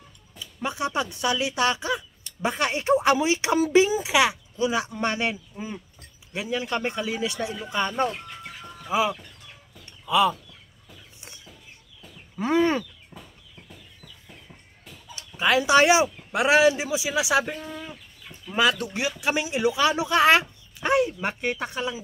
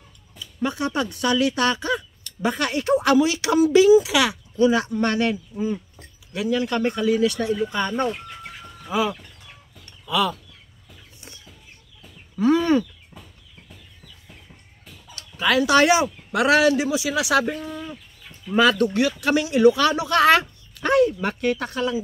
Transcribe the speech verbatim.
makapagsalita ka. Baka ikaw amoy kambing ka. Kuna manen. Mm. Ganyan kami kalinis na Ilocano. Oh. Oh. Mm. Kain tayo. Para hindi mo sinasabing madugyot kaming Ilocano ka ah. Ay, makita ka lang